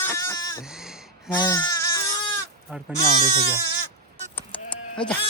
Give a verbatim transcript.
और कोनी आउँदैछ क्या हो जा